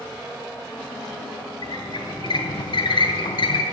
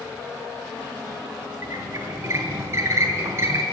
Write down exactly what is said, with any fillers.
(no speech)